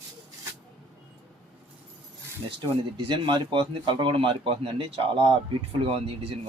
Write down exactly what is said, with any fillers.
Next one ఇది design మారిపోతుంది, colour కూడా మారిపోతుందండి. చాలా బ్యూటిఫుల్గా ఉంది ఈ డిజైన్.